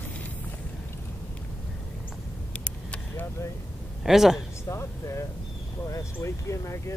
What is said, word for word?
There's a stock there last weekend, I guess.